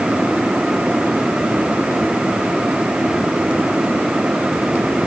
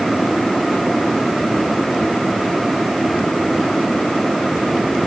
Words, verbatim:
(no speech)